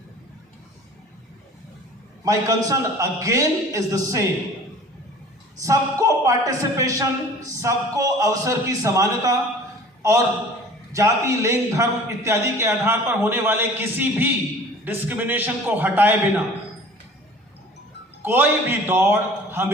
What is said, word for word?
My concern again is the same. सबको participation, सबको अवसर की समानता और जाति, लिंग, धर्म इत्यादि के आधार पर होने वाले किसी भी डिस्क्रिमिनेशन को हटाए बिना कोई भी दौड़ हम